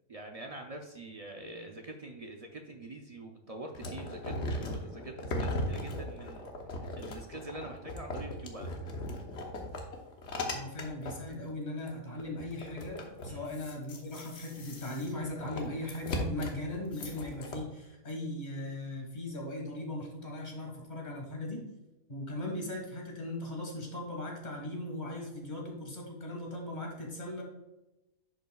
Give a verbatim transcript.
يعني أنا عن نفسي آآ ذاكرت إنج ذاكرت إنجليزي واتطوّرت فيه وذاكرت ذاكرت skills كتيرة جدًا من الskills اللي أنا محتاجها عن طريق اليوتيوب على فكرة. هو فعلًا بيساعد أوي إن أنا أتعلّم أي حاجة، سواء أنا دماغي رايحة في حتّة التعليم، عايز أتعلّم أي حاجة مجانًا من غير ما يبقى في أي فيزا أو أي ضريبة محطوطة عليّا عشان أعرف أتفرّج على الحاجة دي، وكمان بيساعد في حتّة إن أنت خلاص مش طالبة معاك تعليم وعايز فيديوهات وكورسات والكلام ده، طالبة معاك تتسلّى